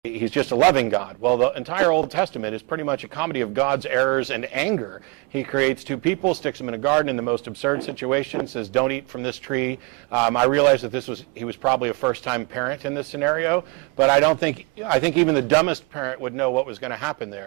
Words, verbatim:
he's just a loving God. Well, the entire Old Testament is pretty much a comedy of God's errors and anger. He creates two people, sticks them in a garden in the most absurd situation, says, don't eat from this tree. Um, I realize that this was, he was probably a first-time parent in this scenario, but I don't think, I think even the dumbest parent would know what was going to happen there.